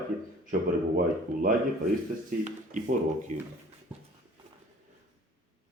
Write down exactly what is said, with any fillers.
що перебувають у владі пристрастей і пороків.